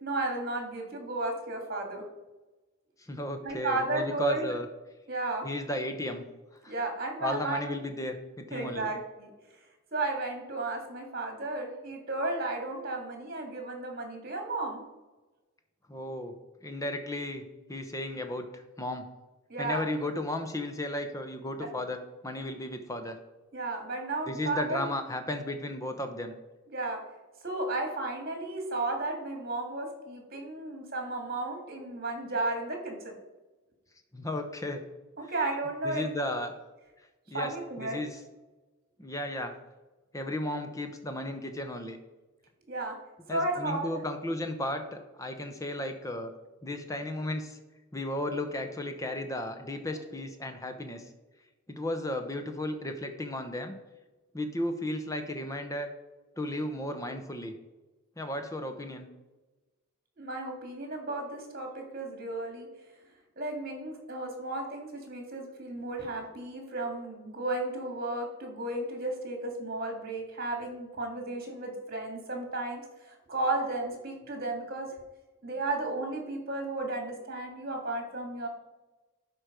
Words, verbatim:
No, I will not give you. Go ask your father. My Okay, why? father Because told, uh, yeah, he is the A T M. yeah, and All my, the money my will be there with him only. exactly. So I went to ask my father. He told, I don't have money. I've given the money to your mom. Oh, indirectly he is saying about mom. Whenever Yeah, you go to mom, she will say like uh, you go to father, money will be with father. yeah. But now This is the father, drama happens between both of them. yeah. So I finally saw that my mom was keeping some amount in one jar in the kitchen. Okay, Okay, I don't know. this is It's the yes, funny thing, this right? is yeah, yeah. Every mom keeps the money in kitchen only. Yeah. So Yes, I coming saw to that. conclusion part, I can say like uh, these tiny moments we overlook actually carry the deepest peace and happiness. It was uh, beautiful reflecting on them. With you feels like a reminder to live more mindfully. Yeah, what's your opinion? My opinion about this topic is really like making uh, small things which makes us feel more happy, from going to work to going to just take a small break, having conversation with friends, sometimes call them, speak to them, because they are the only people who would understand you apart from your